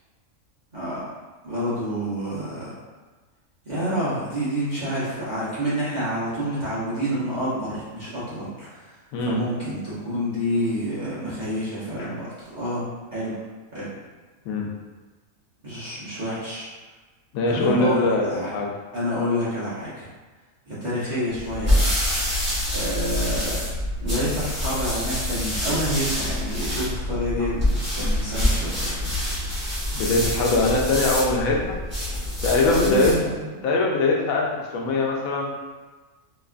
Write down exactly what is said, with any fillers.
آه، برضه يا دي دي مش عارف، ع- كمان احنا على طول متعودين ان اكبر مش اطول، امم. فممكن تكون دي آه، مخيشة فعلا برضه. اه حلو، حلو. امم. مش مش وحش. طب ماشي، قول يلا لي اقول لك على انت حاجة. حاجة. انا اقول لك على حاجة، هي تاريخية شوية بقى. آه الولايات تحت الحرب العالمية كان أول ما يفتح، يعني شوف الطريقة دي كان سنة بداية الحرب العالمية الثانية أول ما نهايتها، تقريبا أول ما بدايتها، يفتح. تقريبا بدايتها ألف وتسعمية مثلا.